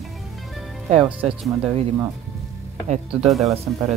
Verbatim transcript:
Evo sad ćemo da vidimo, eto dodala sam paradoks.